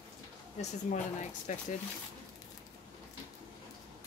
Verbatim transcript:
This is more than I expected.